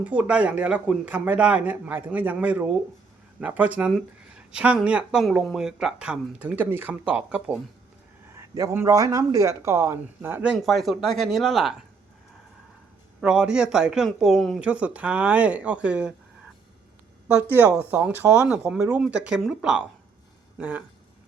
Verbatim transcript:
พูดได้อย่างเดียวแล้วคุณทำไม่ได้เนี่ยหมายถึงว่ายังไม่รู้นะเพราะฉะนั้นช่างเนี่ยต้องลงมือกระทำถึงจะมีคำตอบครับผมเดี๋ยวผมรอให้น้ำเดือดก่อนนะเร่งไฟสุดได้แค่นี้แล้วล่ะรอที่จะใส่เครื่องปรุงชุดสุดท้ายก็คือเต้าเจี้ยวสองช้อนผมไม่รู้มันจะเค็มหรือเปล่านะฮะ